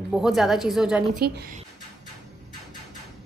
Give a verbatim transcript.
बहुत ज़्यादा चीज़ें हो जानी थी।